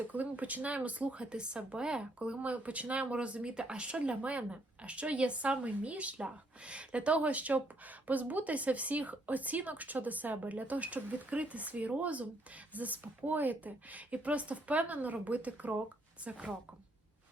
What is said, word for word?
Коли ми починаємо слухати себе, коли ми починаємо розуміти, а що для мене, а що є саме мій шлях, для того, щоб позбутися всіх оцінок щодо себе, для того, щоб відкрити свій розум, заспокоїти і просто впевнено робити крок за кроком.